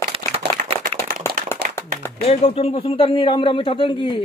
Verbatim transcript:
Eh, kau tuan bos sebentar ni ramai-ramai satu lagi.